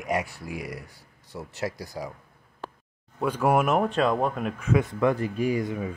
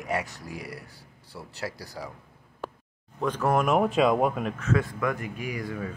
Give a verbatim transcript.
it actually is. So check this out. What's going on with y'all? Welcome to Chris Budget Gears and Reviews.